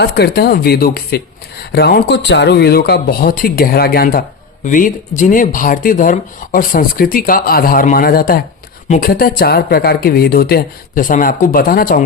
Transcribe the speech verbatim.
बात करते हैं वेदों से। रावण को चारों वेदों का बहुत ही गहरा ज्ञान था। वेद जिन्हें भारतीय धर्म और संस्कृति का आधार माना जाता है। मुख्यतः चार प्रकार के वेद होते हैं, जैसा मैं आपको बताना चाहूंगा।